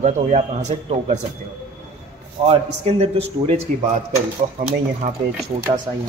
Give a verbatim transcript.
तो ये आप यहाँ से टो कर सकते हो। और इसके अंदर जो स्टोरेज की बात करूँ तो हमें यहाँ पे छोटा सा